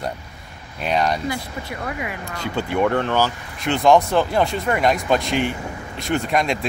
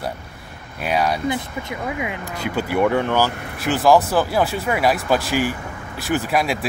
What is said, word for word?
And, and then she put your order in wrong. She put the order in wrong. She was also, you know, she was very nice, but she she was the kind that